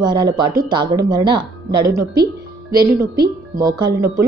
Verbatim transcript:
వారాల పాటు తాగడం వలన నడునొప్పి, వెన్నునొప్పి, మోకాళ్ళ నొప్పులు